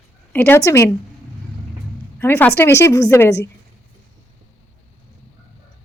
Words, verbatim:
এটা হচ্ছে মেন। আমি ফার্স্ট টাইম এসেই বুঝতে পেরেছি।